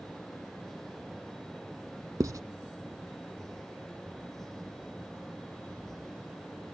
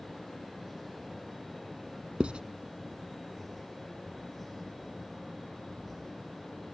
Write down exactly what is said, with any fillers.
(no speech)